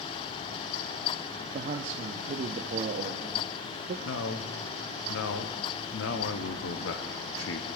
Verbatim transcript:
The huntsman pitied the poor old man. No, no, now I will go back, she